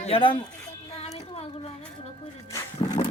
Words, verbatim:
Adam